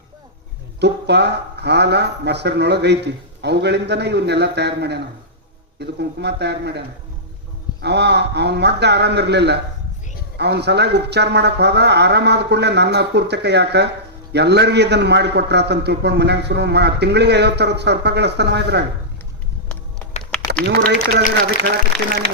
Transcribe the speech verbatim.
ತುಪ್ಪ ಹಾಲ ಮೊಸರಿನೊಳಗೆ ಐತಿ, ಅವುಗಳಿಂದನೇ ಇವನ್ನೆಲ್ಲ ತಯಾರು ಮಾಡ್ಯಾನ. ಇದು ಕುಂಕುಮ ತಯಾರು ಮಾಡ್ಯಾನ. ಅವ ಅವನ ಮಗ್ಗ ಆರಾಮಿರ್ಲಿಲ್ಲ, ಅವನ ಸಲಾಗಿ ಉಪಚಾರ ಮಾಡಕ್ ಹೋದ. ಆರಾಮಾದ ಕೂಡಲೇ ನನ್ನ ಅಪೂರ್ತಕ ಯಾಕ ಎಲ್ಲರಿಗೂ ಇದನ್ನ ಮಾಡಿಕೊಟ್ರಾತಂತ ತಿಳ್ಕೊಂಡು ಮನ್ಯಾಗ ಶುರು ತಿಂಗಳಿಗೆ ಐವತ್ತರವತ್ತು ಸಾವಿರ ರೂಪಾಯಿ ಗಳಿಸ್ತಾನ ಇದ್ರಾಗ. ನೀವು ರೈತರಾದ್ರೆ ಅದಕ್ಕೆ ಹೇಳಕತ್ತೀನಿ ನಾನು.